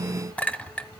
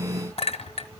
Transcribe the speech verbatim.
(no speech)